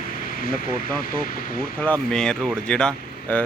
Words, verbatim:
ਨਕੋਦਰ ਤੋਂ Kapurthala main road ਜਿਹੜਾ